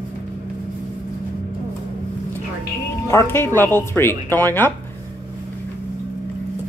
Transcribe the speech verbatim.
Arcade level three, going up.